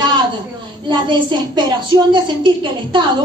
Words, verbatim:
la desesperación de sentir que el Estado